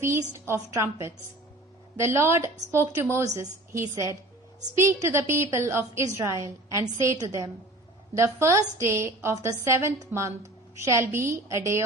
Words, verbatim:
Feast of Trumpets. The Lord spoke to Moses. He said, "Speak to the people of Israel and say to them, the first day of the seventh month shall be a day